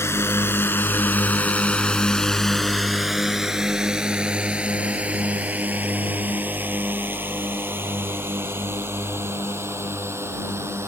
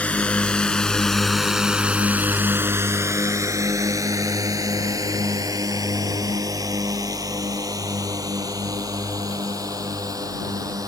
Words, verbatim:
(no speech)